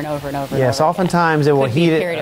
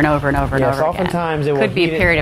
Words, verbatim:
and over and over and yes, over. Yes, oftentimes again. it will Could heat be a period it.